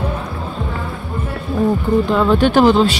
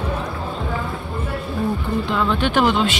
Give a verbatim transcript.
О, круто. А вот это вот вообще